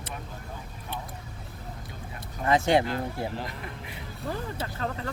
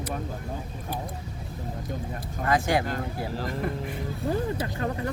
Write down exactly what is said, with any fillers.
อาแซ่บนี่มันเขียนเนาะโอ้จากเขาแล้วกันเรา